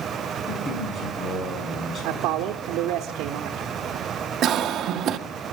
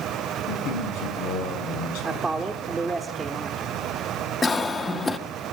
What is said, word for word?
I followed, and the rest came on.